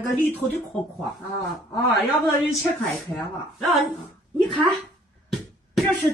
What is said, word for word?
那个里头的壳壳。啊啊，要不就切开开哈。然后你看，这是。